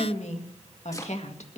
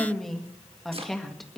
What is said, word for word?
me a cat